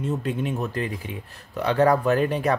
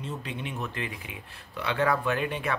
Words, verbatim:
New beginning होते हुए दिख रही है। तो अगर आप वरीड हैं कि